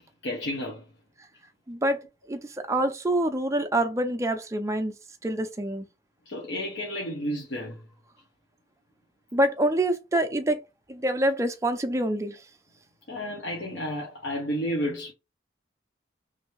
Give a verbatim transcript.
catching up. But it is also rural urban gaps remain still the same. So A I can like bridge them. But only if the if the it developed responsibly only. And I think I, I believe it's